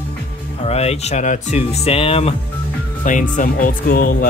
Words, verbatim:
All right, shout out to Sam playing some old school